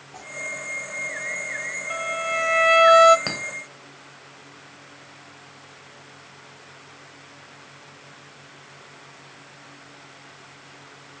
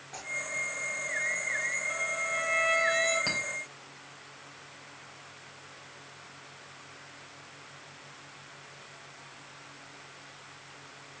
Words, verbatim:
(no speech)